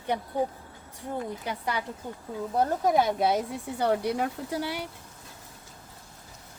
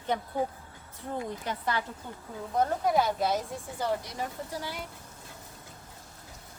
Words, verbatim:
You can cook through, you can start to cook through. But look at that, guys. This is our dinner for tonight.